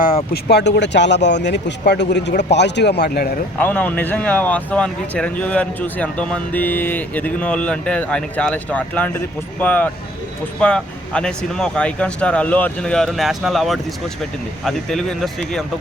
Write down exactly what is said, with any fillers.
Pushpa two కూడా చాలా బాగుంది అని పుష్ప టూ గురించి కూడా పాజిటివ్గా మాట్లాడారు. అవునవును, నిజంగా వాస్తవానికి చిరంజీవి గారిని చూసి ఎంతోమంది ఎదిగిన వాళ్ళు అంటే ఆయనకి చాలా ఇష్టం. అట్లాంటిది పుష్ప పుష్ప అనే సినిమా ఒక ఐకాన్ స్టార్ అల్లు అర్జున్ గారు నేషనల్ అవార్డు తీసుకొచ్చి పెట్టింది. అది తెలుగు ఇండస్ట్రీకి ఎంతో